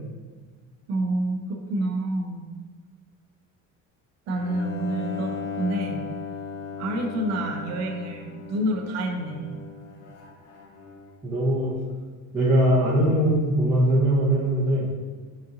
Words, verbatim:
어 그렇구나. 나는 오늘 너 덕분에 아리조나 여행을 눈으로 다 했네. 너 내가 아는 것만 설명을 했는데